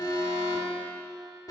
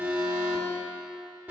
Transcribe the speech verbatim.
(no speech)